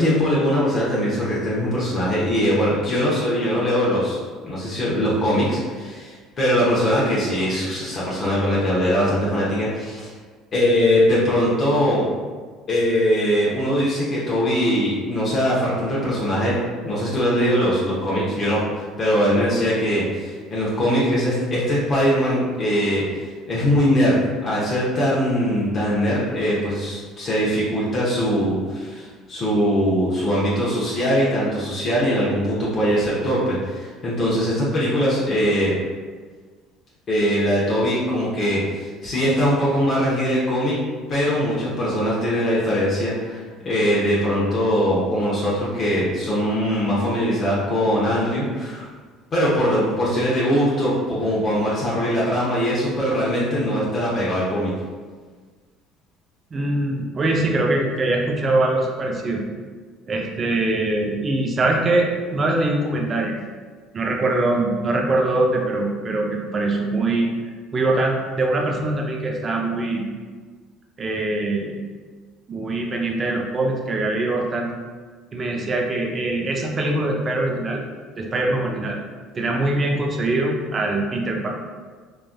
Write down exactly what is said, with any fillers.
tiempo le una pasada también sobre este mismo personaje y bueno, yo no soy, yo no leo los, no sé si los cómics, pero la persona que sí es esa persona con la que hablé era bastante fanática, eh, de pronto eh, uno dice que Toby no se adapta tanto al personaje, no sé si tú has leído los, los cómics, yo no, pero él me decía que en los cómics este, este Spider-Man eh, es muy nerd, al ser tan, tan nerd, eh, pues se dificulta su Su, su ámbito social y tanto social y en algún punto puede ser torpe. Entonces estas películas, eh, eh, la de Toby como que sí está un poco más aquí del cómic, pero muchas personas tienen la diferencia eh, de pronto como nosotros que son más familiarizadas con Andrew, pero por cuestiones de gusto, o como cuando desarrolla la rama y eso, pero realmente no está apegado al cómic. Mm, oye, sí, creo que, que haya escuchado algo así parecido. Este, y sabes que una vez leí un comentario, no recuerdo, no recuerdo dónde, pero, pero que me pareció muy, muy bacán, de una persona también que estaba muy, eh, muy pendiente de los cómics, que había leído bastante, y me decía que eh, esas películas de Spider-Man original, de Spider-Man original, tenían muy bien concebido al Peter Parker.